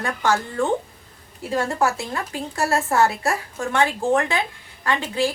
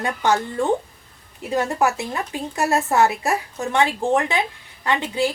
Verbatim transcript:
பல்லு இது வந்து பாத்தீங்கன்னா பிங்க் கலர் சாரிக்கு ஒரு மாதிரி கோல்டன் அண்ட் கிரே